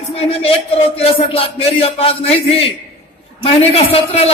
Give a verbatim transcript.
इस महीने में एक करोड़ तिरसठ लाख मेरी औकात नहीं थी, महीने का सत्रह लाख